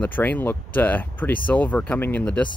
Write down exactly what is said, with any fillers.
The train looked uh, pretty silver coming in the distance.